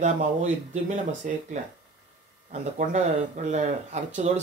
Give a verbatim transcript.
தாமாவும் எதுவுமே நம்ம சேர்க்கல. அந்த கொண்டை அரைச்சதோடு